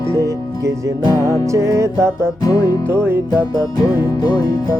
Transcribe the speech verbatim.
কে যে নাচে তাতা থই থই তাতা থই থই তাতা।